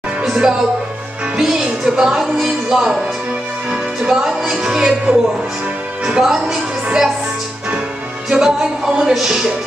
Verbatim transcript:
is about being divinely loved, divinely cared for, divinely possessed, divine ownership.